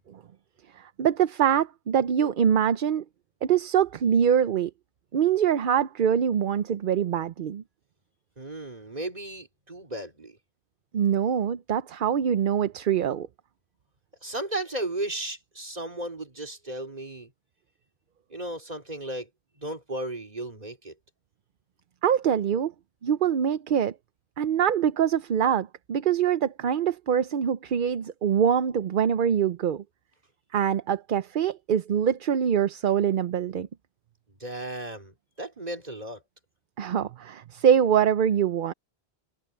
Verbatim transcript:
But the fact that you imagine it is so clearly means your heart really wants it very badly. Hmm, maybe too badly. No, that's how you know it's real. Sometimes I wish someone would just tell me, you know, something like, don't worry, you'll make it. I'll tell you, you will make it. And not because of luck, because you're the kind of person who creates warmth whenever you go. And a cafe is literally your soul in a building. Damn, that meant a lot. Oh, say whatever you want.